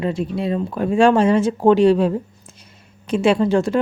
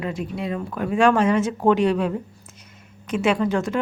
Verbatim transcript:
ঠিক না, এরকম আমি তাও মাঝে মাঝে করি ওইভাবে, কিন্তু এখন যতটা